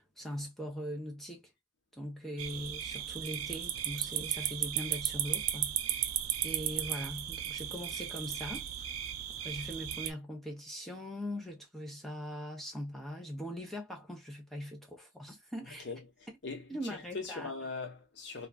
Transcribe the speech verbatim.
C'est un sport, heu, nautique, donc et surtout l'été, donc c'est ça fait du bien d'être sur l'eau, quoi et voilà, donc j'ai commencé comme ça. Après j'ai fait mes premières compétitions, j'ai trouvé ça sympa. J bon, l'hiver par contre, je le fais pas, il fait trop froid. OK et Je tu le fais m'arrête sur à un sur